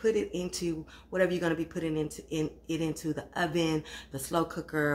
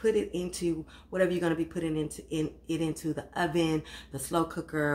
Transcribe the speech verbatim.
put it into whatever you're going to be putting into in it into the oven, the slow cooker,